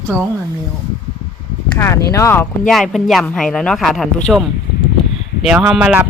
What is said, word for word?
สองอันเดียวค่ะนี่เนาะคุณยายเพิ่นย้ำให้แล้วเนาะค่ะท่านผู้ชมเดี๋ยวเรามารับ